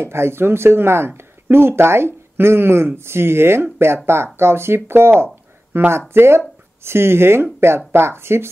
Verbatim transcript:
ไผ่ซุ้มซึ่งมันลู่ไตหนึ่งหมื่นสี่เหงแปดปากเก้าสิบก็หมัดเจ็บสี่เหงแปดปากสิบ